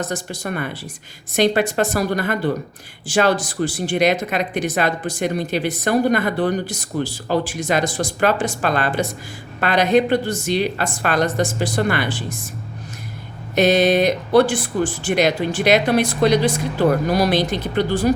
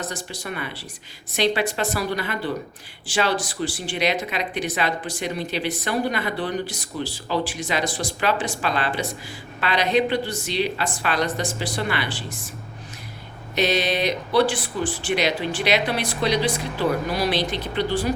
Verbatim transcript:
das personagens, sem participação do narrador. Já o discurso indireto é caracterizado por ser uma intervenção do narrador no discurso, ao utilizar as suas próprias palavras para reproduzir as falas das personagens. É, o discurso direto ou indireto é uma escolha do escritor, no momento em que produz um